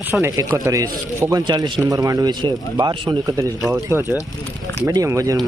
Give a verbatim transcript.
બારસો ને એકત્રીસ ઓગણચાલીસ નંબર માંડવી છે, બારસો ને એકત્રીસ ભાવ થયો છે. મીડિયમ વજન